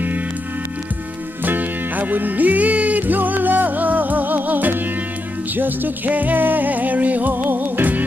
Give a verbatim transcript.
I would need your love just to carry on.